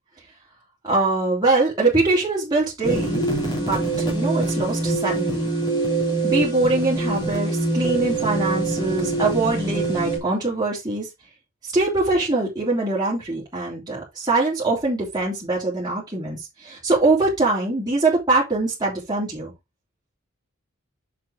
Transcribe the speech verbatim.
Uh, well, reputation is built daily, but no, it's lost suddenly. Be boring in habits, clean in finances, avoid late night controversies, stay professional even when you're angry, and uh, silence often defends better than arguments. So, over time, these are the patterns that defend you.